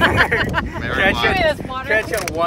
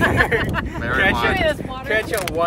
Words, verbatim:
catch, a, catch a one.